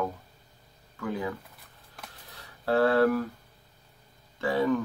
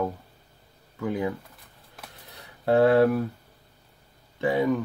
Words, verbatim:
Brilliant. Um, then